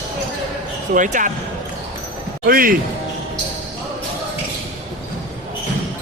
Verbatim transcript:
สวยจัดเฮ้ย